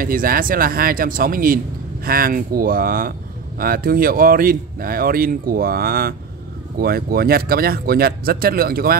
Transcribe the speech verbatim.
thì giá sẽ là hai trăm sáu mươi nghìn. Hàng của à, thương hiệu Orin. Đấy, Orin của của của Nhật các bác nhá, của Nhật, rất chất lượng cho các bác.